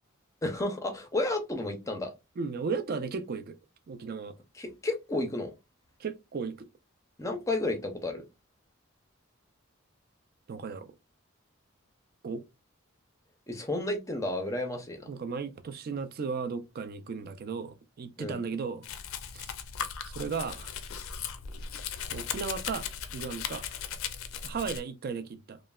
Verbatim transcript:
あ、親とでも行ったんだ。うん、親とはね、結構行く。沖縄は。け、結構行くの？結構行く。何回ぐらい行ったことある？何回だろう。ご？え、そんな行ってんだ。羨ましいな。なんか毎年夏はどっかに行くんだけど、行ってたんだけど、うん、それが、沖縄か、グアムか、ハワイでいっかいだけ行った。